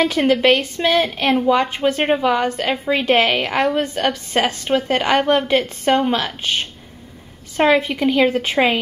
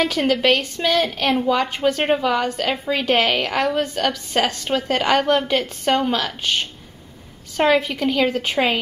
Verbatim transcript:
in the basement and watch Wizard of Oz every day. I was obsessed with it. I loved it so much. Sorry if you can hear the train.